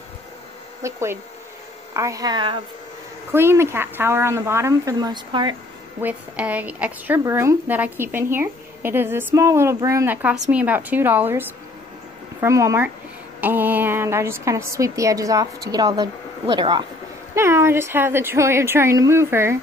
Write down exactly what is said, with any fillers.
liquid. I have cleaned the cat tower on the bottom for the most part with a extra broom that I keep in here. It is a small little broom that cost me about two dollars from Walmart, and I just kind of sweep the edges off to get all the litter off. Now I just have the joy of trying to move her